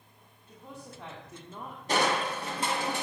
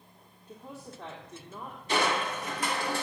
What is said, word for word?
Jehoshaphat did not